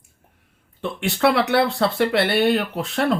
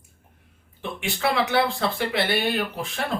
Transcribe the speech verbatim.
तो इसका मतलब सबसे पहले ये क्वेश्चन